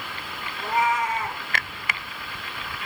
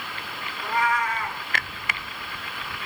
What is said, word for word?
(no speech)